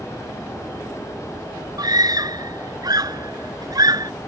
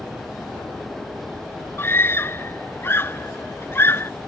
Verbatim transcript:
(no speech)